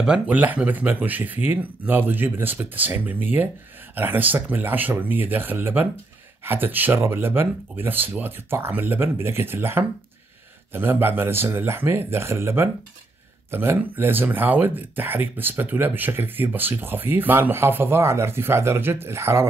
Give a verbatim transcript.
واللحمة مثل ما انكم شايفين ناضجة بنسبة تسعين بالمية. رح نستكمل ال عشرة بالمية داخل اللبن حتى تتشرب اللبن وبنفس الوقت يطعم اللبن بنكهة اللحم. تمام. بعد ما نزلنا اللحمة داخل اللبن تمام لازم نعاود التحريك بسباتولا بشكل كثير بسيط وخفيف مع المحافظة على ارتفاع درجة الحرارة